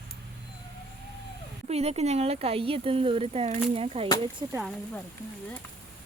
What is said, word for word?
അപ്പോൾ ഇതൊക്കെ ഞങ്ങളുടെ കൈ എത്തുന്ന ദൂരത്താണ് ഞാൻ കൈ വെച്ചിട്ടാണ് ഇത് പറിക്കുന്നത്.